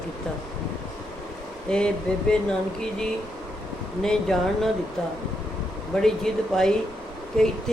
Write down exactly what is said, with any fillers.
ਕੀਤਾ। ਤੇ ਬੇਬੇ ਨਾਨਕੀ ਜੀ ਨੇ ਜਾਣ ਨਾ ਦਿੱਤਾ। ਬੜੀ ਜਿੱਦ ਪਾਈ ਕਿ ਇੱਥੇ